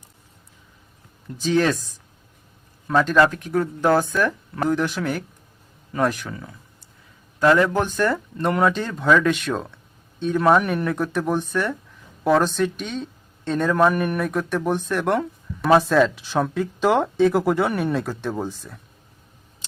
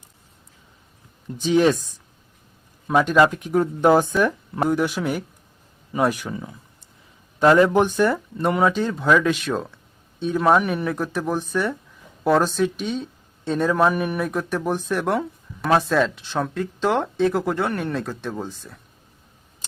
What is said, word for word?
GS মাটির আপেক্ষিক গুরুত্ব দেওয়া আছে দুই দশমিক নয় শূন্য। তাহলে বলছে নমুনাটির ভয়ের রেশিও ইর মান নির্ণয় করতে বলছে, পরোসিটি এন এর মান নির্ণয় করতে বলছে এবং মাসেট সম্পৃক্ত একক ওজন নির্ণয় করতে বলছে।